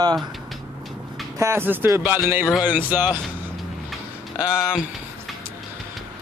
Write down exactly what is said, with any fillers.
Uh, passes through by the neighborhood and stuff. Um,